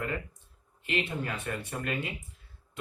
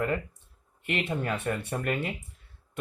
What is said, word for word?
पर है। एट हम यहाँ से एलसीएम लेंगे